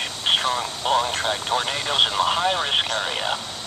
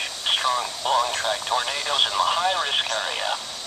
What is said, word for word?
strong long track tornadoes in the high risk area.